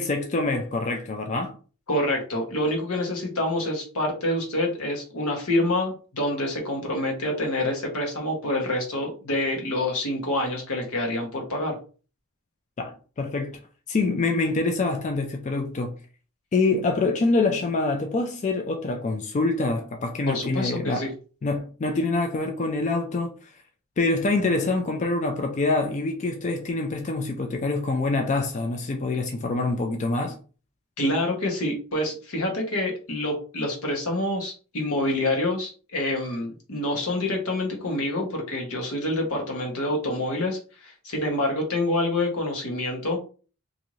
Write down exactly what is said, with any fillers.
Sexto mes, correcto, ¿verdad? Correcto. Lo único que necesitamos es parte de usted, es una firma donde se compromete a tener ese préstamo por el resto de los cinco años que le quedarían por pagar. Está, perfecto. Sí, me, me interesa bastante este producto. Eh, aprovechando la llamada, ¿te puedo hacer otra consulta? Capaz que Por no supuesto tiene, que sí. na- no, no tiene nada que ver con el auto, pero estaba interesado en comprar una propiedad y vi que ustedes tienen préstamos hipotecarios con buena tasa. No sé si podrías informar un poquito más. Claro que sí. Pues fíjate que lo- los préstamos inmobiliarios em, no son directamente conmigo porque yo soy del departamento de automóviles. Sin embargo, tengo algo de conocimiento